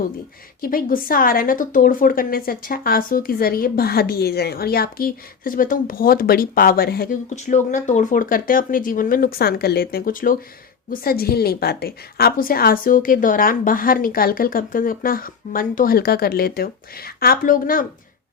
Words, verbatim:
होगी कि भाई गुस्सा आ रहा है ना, तो तोड़ फोड़ करने से अच्छा है आंसू के जरिए बहा दिए जाएं। और ये आपकी सच बताऊं बहुत बड़ी पावर है, क्योंकि कुछ लोग ना तोड़ फोड़ करते हैं, अपने जीवन में नुकसान कर लेते हैं। कुछ लोग गुस्सा झेल नहीं पाते, आप उसे आंसुओं के दौरान बाहर निकाल कर कब कब अपना मन तो हल्का कर लेते हो। आप लोग ना